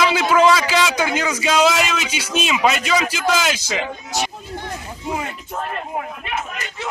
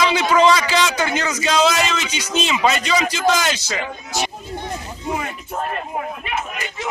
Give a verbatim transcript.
Главный провокатор, не разговаривайте с ним, пойдемте дальше.